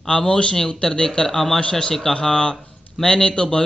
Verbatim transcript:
आमोश ने उत्तर देकर आमाशय से कहा, मैंने तो